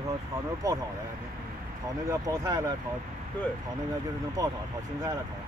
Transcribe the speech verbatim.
炒炒那个爆炒的，炒那个包菜了，炒对，炒那个就是那爆炒，炒青菜了，炒。